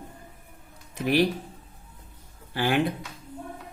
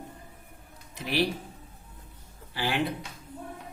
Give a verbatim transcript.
three and